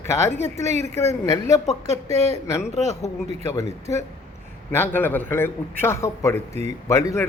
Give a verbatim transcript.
காரியத்தில் இருக்கிற நல்ல பக்கத்தை நன்றாக ஊன்றி கவனித்து நாங்கள் அவர்களை உற்சாகப்படுத்தி வழிநடத்த